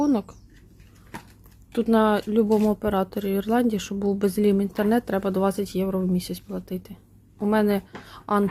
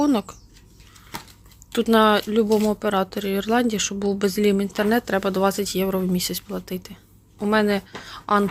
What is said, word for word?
Тут на будь-якому операторі Ірландії, щоб був безліміт інтернет, треба двадцять євро в місяць платити. У мене